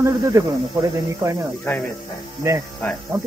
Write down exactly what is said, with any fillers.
チャンネル出てくるのこれでにかいめなんです。にかいめですね。ね。はい。